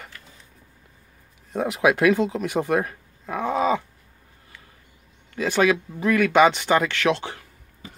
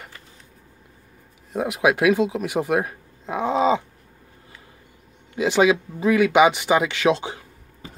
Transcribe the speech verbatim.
Yeah, that was quite painful, got myself there. Ah! Yeah, it's like a really bad static shock.